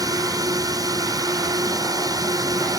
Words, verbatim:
(no speech)